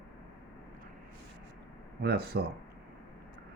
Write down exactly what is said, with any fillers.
Olha só.